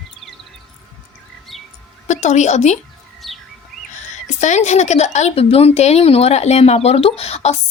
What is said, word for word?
بالطريقة دي. استعملت هنا كده قلب بلون تاني من ورق لامع برضو،